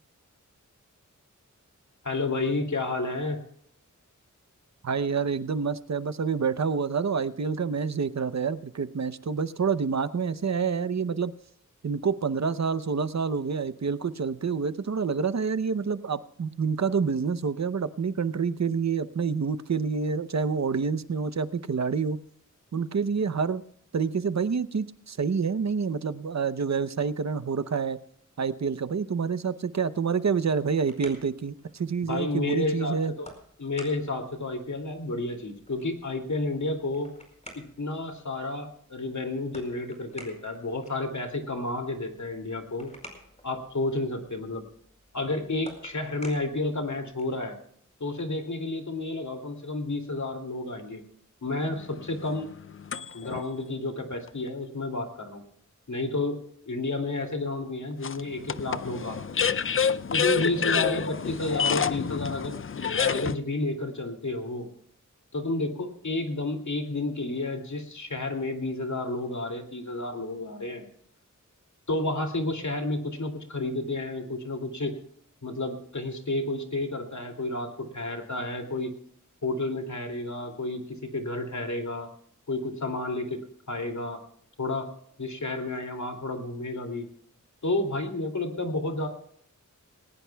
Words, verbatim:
Hello भाई, क्या हाल है। भाई यार एकदम मस्त है। बस अभी बैठा हुआ था तो आईपीएल का मैच देख रहा था यार, क्रिकेट मैच। तो बस थोड़ा दिमाग में ऐसे है यार, ये मतलब इनको पंद्रह साल सोलह साल हो गए आईपीएल को चलते हुए। तो थोड़ा लग रहा था यार, ये मतलब अब इनका तो बिजनेस हो गया, बट अपनी कंट्री के लिए, अपने यूथ के लिए, चाहे वो ऑडियंस में हो चाहे अपने खिलाड़ी हो, उनके लिए हर तरीके से भाई ये चीज सही है नहीं है। मतलब अ, जो व्यवसायीकरण हो रखा है आईपीएल का, भाई तुम्हारे हिसाब से क्या, तुम्हारे क्या विचार है भाई आईपीएल पे, की अच्छी चीज है भाई कि बुरी मेरे चीज हिसाब है? से तो मेरे हिसाब से तो आईपीएल है बढ़िया चीज, क्योंकि आईपीएल इंडिया को इतना सारा रिवेन्यू जनरेट करके देता है, बहुत सारे पैसे कमा के देता है इंडिया को। आप सोच नहीं सकते। मतलब अगर एक शहर में आईपीएल का मैच हो रहा है तो उसे देखने के लिए तुम ये लगाओ कम से कम बीस हजार लोग आएंगे। मैं सबसे कम ग्राउंड की जो कैपेसिटी है उसमें बात कर रहा हूँ। नहीं तो इंडिया में ऐसे ग्राउंड भी हैं जिनमें एक एक लाख लोग आ सकते हैं। तो तुम बीस हजार या पच्चीस हजार या तीस हजार अगर एवरेज भी लेकर चलते हो तो तुम देखो एकदम एक दिन के लिए जिस शहर में बीस हजार लोग आ रहे हैं, तीस हजार लोग आ रहे हैं, तो वहां से वो शहर में कुछ ना कुछ खरीदते हैं, कुछ ना कुछ। मतलब कहीं स्टे, कोई स्टे करता है, कोई रात को ठहरता है, कोई होटल में ठहरेगा, कोई किसी के घर ठहरेगा, कोई कुछ सामान लेके खाएगा, थोड़ा जिस शहर में आए हैं वहाँ थोड़ा घूमेगा भी। तो भाई मेरे को लगता है बहुत ज्यादा